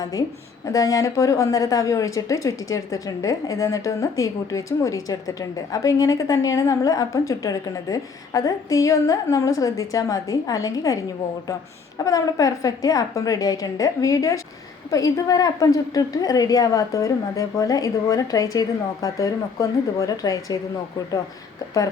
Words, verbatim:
മതി. അതാ ഞാനിപ്പോൾ ഒരു ഒന്നര തവി ഒഴിച്ചിട്ട് ചുറ്റിച്ചെടുത്തിട്ടുണ്ട്. ഇത് എന്നിട്ട് ഒന്ന് തീ കൂട്ടി വെച്ച് മുരിച്ചെടുത്തിട്ടുണ്ട്. അപ്പോൾ ഇങ്ങനെയൊക്കെ തന്നെയാണ് നമ്മൾ അപ്പം ചുട്ടെടുക്കുന്നത്. അത് തീയൊന്ന് നമ്മൾ ശ്രദ്ധിച്ചാൽ മതി, അല്ലെങ്കിൽ കരിഞ്ഞു പോകും കേട്ടോ. അപ്പോൾ നമ്മൾ പെർഫെക്റ്റ് അപ്പം റെഡി ആയിട്ടുണ്ട്. വീഡിയോ അപ്പോൾ ഇതുവരെ അപ്പം ചുട്ടിട്ട് റെഡി ആവാത്തവരും അതേപോലെ ഇതുപോലെ ട്രൈ ചെയ്ത് നോക്കാത്തവരും ഒക്കെ ഒന്ന് ഇതുപോലെ ട്രൈ ചെയ്ത് നോക്കൂ കേട്ടോ.